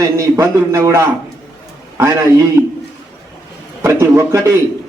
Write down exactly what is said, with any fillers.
ఎన్ని ఇబ్బందులు ఉన్నా కూడా ఆయన ఈ ప్రతి ఒక్కటి